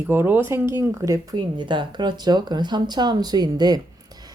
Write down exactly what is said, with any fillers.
이거로 생긴 그래프입니다. 그렇죠? 그럼 삼 차 함수인데